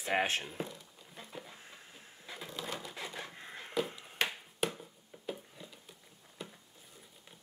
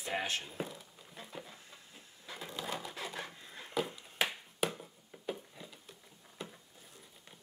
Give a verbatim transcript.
fashion.